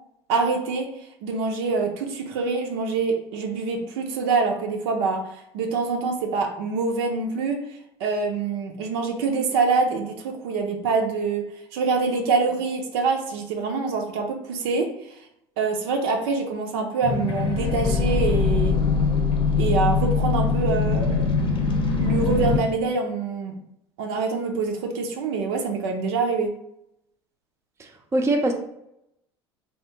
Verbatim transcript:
arrêté de manger euh, toute sucrerie. Je mangeais, je buvais plus de soda alors que des fois, bah, de temps en temps, c'est pas mauvais non plus. Euh, je mangeais que des salades et des trucs où il n'y avait pas de... Je regardais les calories, et cetera. J'étais vraiment dans un truc un peu poussé. Euh, c'est vrai qu'après, j'ai commencé un peu à me détacher et, et à reprendre un peu euh, le revers de la médaille en, en arrêtant de me poser trop de questions. Mais ouais, ça m'est quand même déjà arrivé. Ok, parce